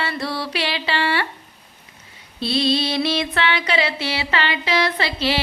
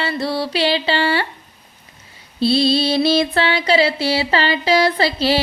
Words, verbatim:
चांदूपेटा, इनीचा करते ताट सखे